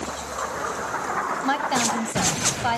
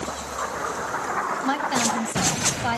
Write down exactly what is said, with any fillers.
Mike found himself fighting